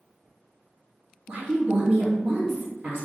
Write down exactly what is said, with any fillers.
Why do you want me at once? asked